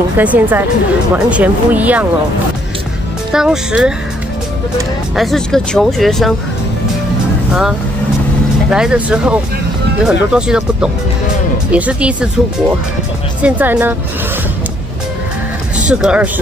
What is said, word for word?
跟现在完全不一样哦。当时还是个穷学生啊，来的时候有很多东西都不懂，也是第一次出国。现在呢，是个二十。